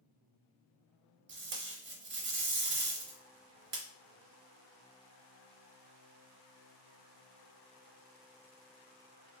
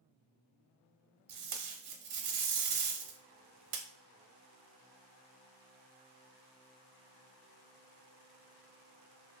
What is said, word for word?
(no speech)